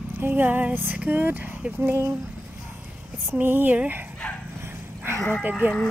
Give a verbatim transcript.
Hey guys, good evening. It's me here. I'm back again